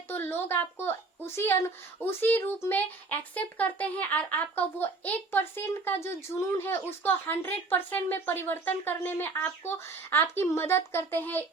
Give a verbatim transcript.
तो लोग आपको उसी अनु, उसी रूप में एक्सेप्ट करते हैं और आपका वो एक परसेंट का जो जुनून है उसको हंड्रेड परसेंट में परिवर्तन करने में आपको आपकी मदद करते हैं।